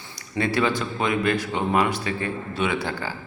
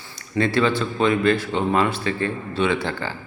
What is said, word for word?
নেতিবাচক পরিবেশ ও মানুষ থেকে দূরে থাকা।